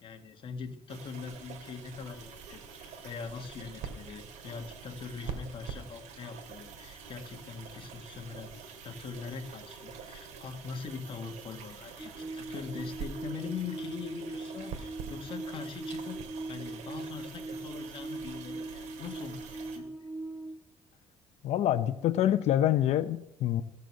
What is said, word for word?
Yani sence diktatörler bir ülkeyi ne kadar yönetecek veya nasıl yönetmeli veya diktatör rejime karşı halk ne yapmalı? Gerçekten ülkesini sömüren diktatörlere karşı halk nasıl bir tavır koymalı? Yani diktatörü desteklemeli mi ülkeyi yoksa, yoksa karşı çıkıp hani daha sonrasında kötü olacağını bilmeli? Nasıl olur? Valla diktatörlükle bence